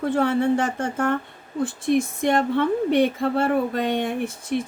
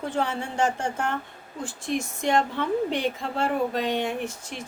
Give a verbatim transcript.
को जो आनंद आता था उस चीज़ से अब हम बेखबर हो गए हैं। इस चीज़